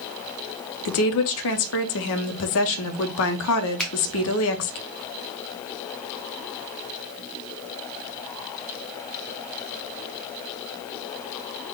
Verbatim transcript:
The deed which transferred to him the possession of Woodbine Cottage was speedily executed.